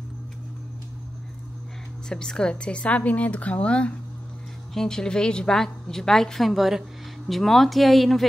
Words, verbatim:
Essa bicicleta, vocês sabem, né, do Cauã? Gente, ele veio de, ba de bike, foi embora de moto e aí não veio